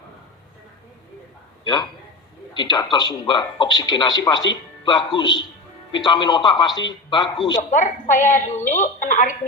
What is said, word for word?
Ya, tidak tersumbat. Oksigenasi pasti bagus. Vitamin nota pasti bagus. Dokter, saya dulu kena aritmia.